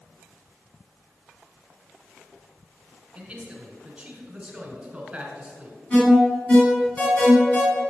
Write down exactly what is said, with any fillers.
And instantly, the chief of the Scullions fell fast asleep.